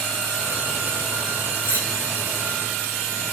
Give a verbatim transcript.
(no speech)